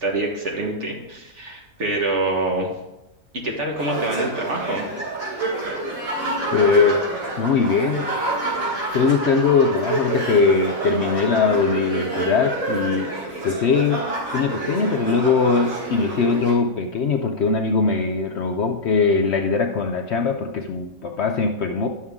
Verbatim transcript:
estaría excelente. Pero, ¿y qué tal? ¿Cómo te va en el trabajo? Eh, muy bien. Estoy buscando trabajo ahorita que terminé la universidad y empecé una pequeña, pero luego inicié otro pequeño porque un amigo me rogó que le ayudara con la chamba porque su papá se enfermó